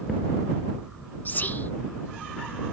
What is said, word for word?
See?